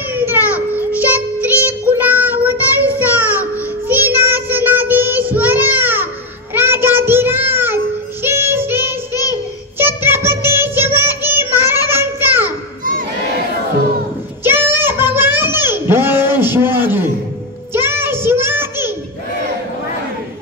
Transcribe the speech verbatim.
क्षत्रिय कुलावतंसा सिंहासनाधीश्वरा राजाधिराज श्री श्री श्री छत्रपती शिवाजी महाराजांचा जय भवानी जय शिवाजी.